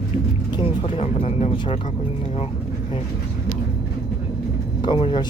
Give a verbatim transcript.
긴 소리 한 번 안 내고 잘 가고 있네요. 네. 껌을 열심히